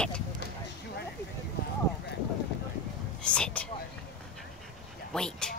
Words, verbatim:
Sit. Wait.